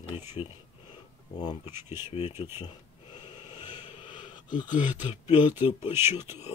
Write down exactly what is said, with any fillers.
Лечит, лампочки светятся. Какая-то пятая по счету.